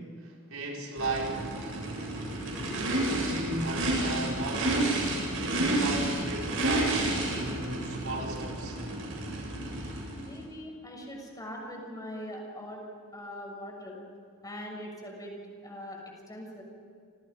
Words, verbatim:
It's like small steps. Maybe I should start with my uh, odd uh, wardrobe, and it's a bit uh, extensive.